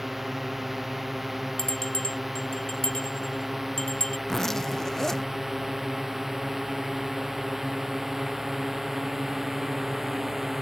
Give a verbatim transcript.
(no speech)